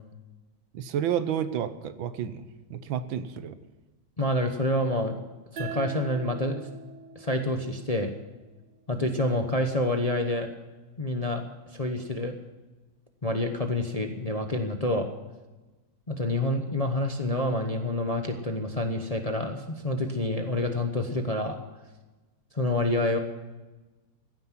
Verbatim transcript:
でそれはどうやって分か、分けるの？もう決まってんの、それは。まあだからそれはもう、その会社のまた再投資して、あと一応もう会社割合でみんな所有してる割合株主で分けるのと、あと日本、今話してるのはまあ日本のマーケットにも参入したいから、その時に俺が担当するから、その割合を